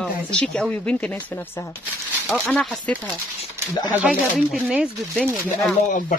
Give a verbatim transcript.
شيك قوي وبنت ناس في نفسها. اه انا حسيتها حاجه بنت الناس بتبان يا جماعه. الله اكبر.